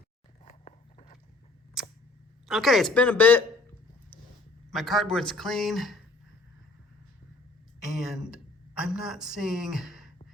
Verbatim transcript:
Okay, it's been a bit. My cardboard's clean. And I'm not seeing